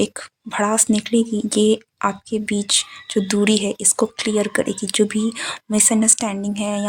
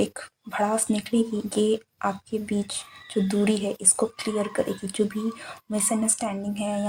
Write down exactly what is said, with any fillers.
एक भड़ास निकलेगी, ये आपके बीच जो दूरी है इसको क्लियर करेगी। जो भी मिसअंडरस्टैंडिंग है या